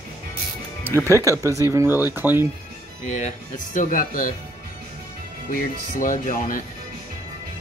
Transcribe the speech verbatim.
Your pickup is even really clean. Yeah, it's still got the weird sludge on it.